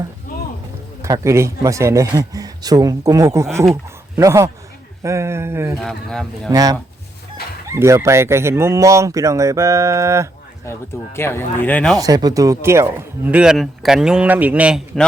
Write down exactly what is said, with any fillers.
คักอีดีบ่แสนเลยสูงกูหมู่กูคู่เนาะเอองามงามพี่น้องงามเดี๋ยวไปก็เห็นมุมมองพี่น้องเอ้ยป่ะใส่ประตูแก้วยังดีเลยเนาะใส่ประตูแก้วเดือนกันยุงน้ำอีกแน่เนาะ